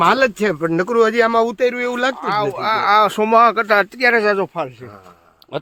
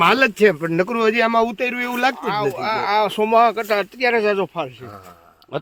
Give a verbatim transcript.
ફાલ જ છે પણ નકરું હજી આમાં ઉતાર્યું એવું લાગતું જ નથી. આ સોમા કરતા અત્યારે જાજો ફાલ છે.